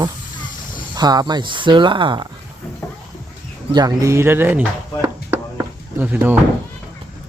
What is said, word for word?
ผาไม้เซอร่าอย่างดีได้ได้นี่เด้อพี่น้อง